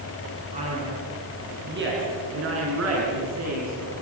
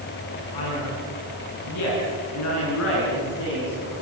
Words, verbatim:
I'm, yes, and I'm right in saying